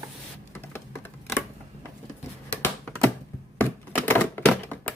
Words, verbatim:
(no speech)